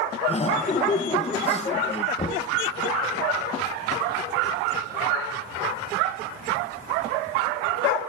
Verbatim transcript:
(no speech)